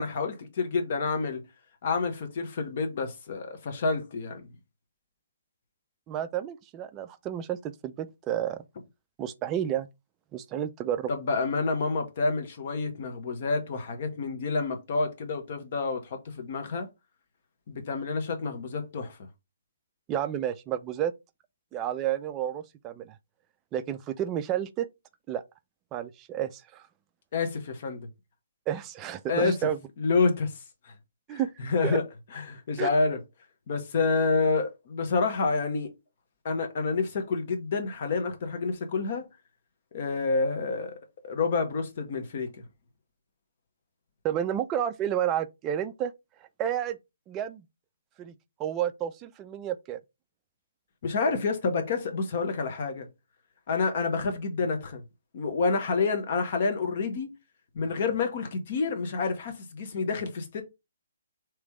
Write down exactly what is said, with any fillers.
أنا حاولت كتير جدًا أعمل أعمل فطير في البيت بس فشلت يعني. ما تعملش لأ، لأ فطير مشلتت في البيت آه، مستحيل يعني، مستحيل تجرّبه. طب بأمانة ماما بتعمل شوية مخبوزات وحاجات من دي لمّا بتقعد كده وتفضى وتحط في دماغها، بتعمل لنا شوية مخبوزات تحفة. يا عم ماشي، مخبوزات على عيني وعلى راسي تعملها، لكن فطير مشلتت لأ، معلش آسف، آسف يا فندم، آسف ما تقدرش تعمل آسف لوتس. مش عارف، بس آه، بصراحة يعني أنا أنا نفسي آكل جدًا حاليًا أكتر حاجة نفسي آكلها آآ ربع بروستد من فريكة. طب أنا ممكن أعرف إيه اللي منعك؟ يعني أنت قاعد جنب فريكة، هو التوصيل في المنيا بكام؟ مش عارف يا اسطى باكس بُص هاقول لك على حاجة، أنا أنا باخاف جدًا أتخن، وأنا حاليًا أنا حاليًا already من غير ما آكل كتير مش عارف حاسس جسمي داخل في state